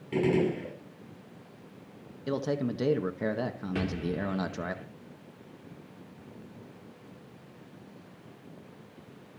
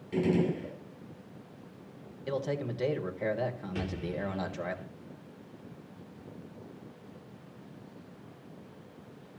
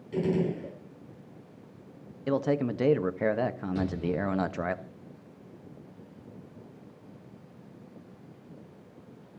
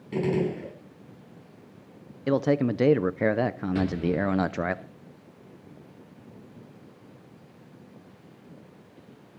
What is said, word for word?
It'll take him a day to repair that, commented the aeronaut dryly.